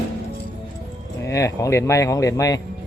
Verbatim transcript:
นี่ของเหรียญไม้ของเหรียญไม้